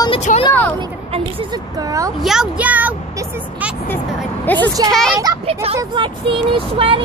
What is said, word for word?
On the tunnel. And this is a girl. Yo, yo. This is this. This is Kate. This is Lexi and he's sweating.